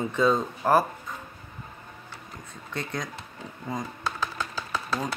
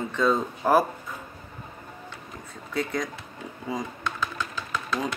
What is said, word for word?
go up. If you kick it, it won't, won't